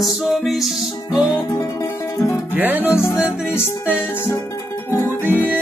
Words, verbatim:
Son mis ojos llenos de tristeza.